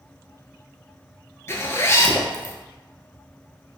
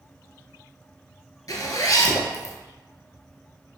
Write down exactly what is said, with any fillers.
(no speech)